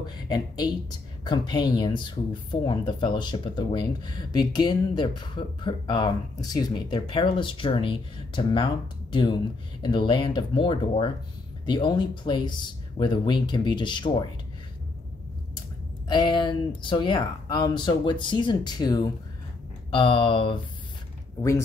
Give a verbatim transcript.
and eight companions who formed the Fellowship of the Ring begin their per, per, um, excuse me their perilous journey to Mount Doom in the land of Mordor, the only place where the ring can be destroyed. And so yeah, um, so with season two of Rings